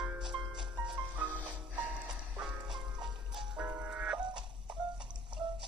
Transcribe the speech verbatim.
(no speech)